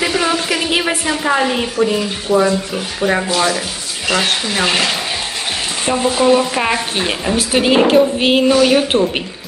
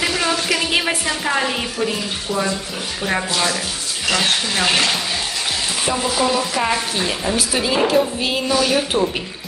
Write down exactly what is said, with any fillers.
Não tem problema porque ninguém vai sentar ali por enquanto, por agora. Eu acho que não, né? Então vou colocar aqui a misturinha que eu vi no YouTube.